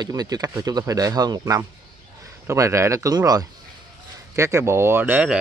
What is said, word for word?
chúng ta chưa cắt thì chúng ta phải để hơn một năm. Lúc này rễ nó cứng rồi, các cái bộ đế rễ